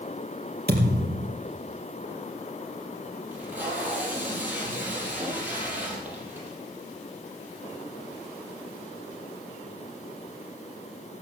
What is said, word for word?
(no speech)